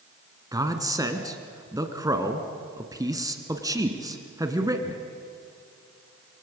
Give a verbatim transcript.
God sent the crow a piece of cheese. Have you written it?